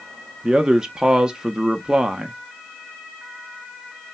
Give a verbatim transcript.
The others paused for the reply.